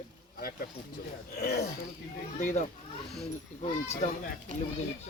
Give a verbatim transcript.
আর একটা ফুট চলে দেখি দাও লেবু দিয়ে